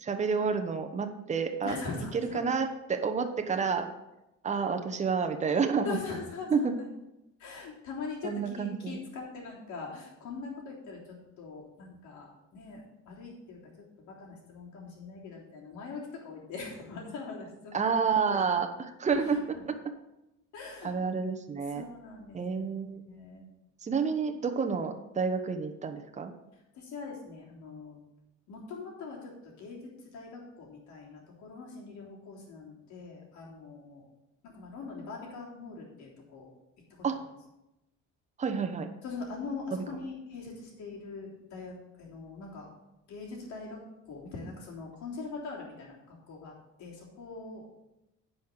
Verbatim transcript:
喋り終わるのを待って、あ、いけるかなって思ってから、あ、私は、みたいな。そうそうそうたまにちょそんなっと気、感じ。気使ってなんか、こんなこと言ったらちょっと、なんかね、悪いっていうか、ちょっとバカな質問かもしれないけど、みたいな前置きとか置いて、わざわざ質問することある。ああ、あるあるですね。そうなんでえすよー、ね。ちなみに、どこの大学院に行ったんですか？私はですね、あの、もともとはちょっと芸術大学校みたいなところの心理療法コースなので、あの、なんかまあロンドンでバービカンホールっていうとこ行ったことありあ、ます。はいはいはい。そうそう、あの、あそこバビカン。に併設している大学、あの、なんか芸術大学校みたいな、なんかそのコンセルバトールみたいな学校があって、そこ